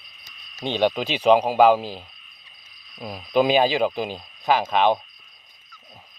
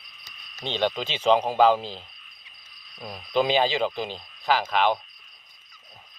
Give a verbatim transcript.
นี่แหละตัวที่สองของเบามีอืมตัวเมียอยู่ดอกตัวนี้ข้างขาว